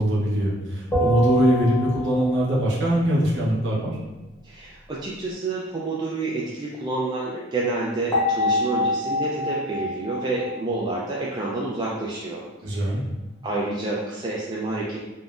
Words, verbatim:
olabiliyor. Pomodoro'yu verimli kullananlarda başka hangi alışkanlıklar var? Açıkçası Pomodoro'yu etkili kullananlar genelde çalışma öncesi net hedef belirliyor ve molalarda ekrandan uzaklaşıyor. Güzel. Ayrıca kısa esneme hareketleri